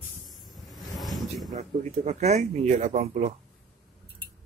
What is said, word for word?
Kunci berlaku kita pakai, ninja lapan puluh.